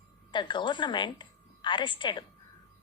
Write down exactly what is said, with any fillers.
The government arrested